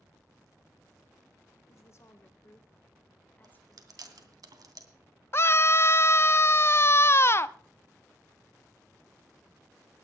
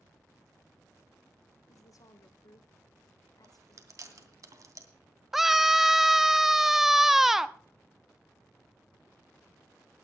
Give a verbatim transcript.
Is this all your food?